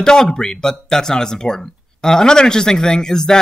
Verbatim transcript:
dog breed, but that's not as important. Uh, another interesting thing is that